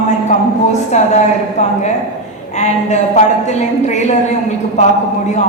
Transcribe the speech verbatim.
And கம்போஸ்டாக தான் இருப்பாங்க. And படத்துலேயும் ட்ரெய்லர்லேயும் உங்களுக்கு பார்க்க முடியும்.